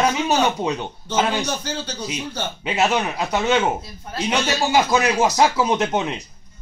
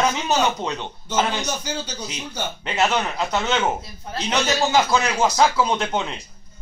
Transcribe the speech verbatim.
Ahora mismo no puedo. Ahora Onda Cero te consulta. Sí. Venga, Donald, hasta luego. Y no te pongas con el WhatsApp como te pones.